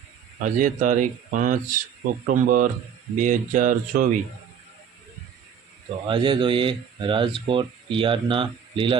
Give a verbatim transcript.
આજે તારીખ પાંચ ઓક્ટોબર બે હજાર ચોવીસ. તો આજે જોઈએ રાજકોટ યાર્ડના લીલા